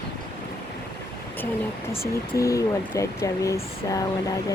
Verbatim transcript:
Kan akkasiitii wal jajjabeessaa walaa